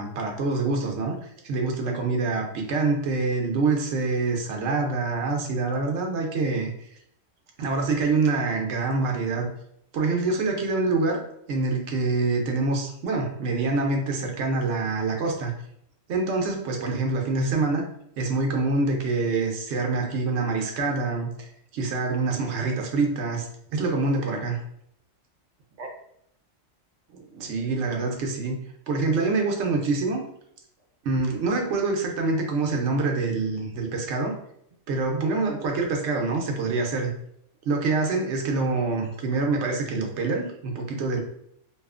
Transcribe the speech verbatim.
para todos los gustos, ¿no? Si te gusta la comida picante, dulce, salada, ácida, la verdad hay que, ahora sí que hay una gran variedad. Por ejemplo, yo soy de aquí de un lugar en el que tenemos, bueno, medianamente cercana la, la costa. Entonces, pues por ejemplo, a fines de semana es muy común de que se arme aquí una mariscada, quizá unas mojarritas fritas, es lo común de por acá. Sí, la verdad es que sí. Por ejemplo, a mí me gusta muchísimo. mm, No recuerdo exactamente cómo es el nombre del, del pescado, pero pongamos cualquier pescado, ¿no? Se podría hacer. Lo que hacen es que lo, primero me parece que lo pelan un poquito del